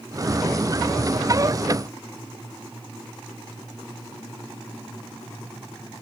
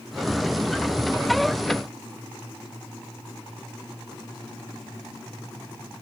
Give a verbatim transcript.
(no speech)